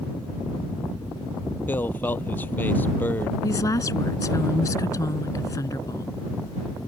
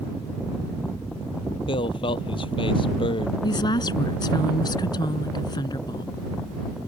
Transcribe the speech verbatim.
Phil felt his face burn. These last words fell on Mousqueton like a thunderbolt.